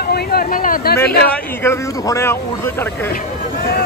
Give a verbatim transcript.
ਉਹੀ ਨਾਰਮਲ ਲੱਗਦਾ ਸੀਗਾ। ਮੇਲੇ ਦਾ ਈਗਲ ਵਿਊ ਦਿਖਾਉਣੇ ਆ ਊਂਠ ਤੇ ਚੜ ਕੇ।